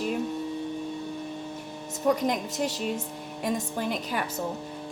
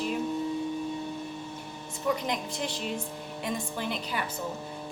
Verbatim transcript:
support connective tissues in the splenic capsule.